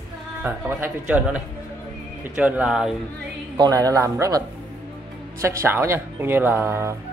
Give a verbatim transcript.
À, các bạn thấy phía trên đó này, phía trên là con này đã làm rất là sắc sảo nha, cũng như là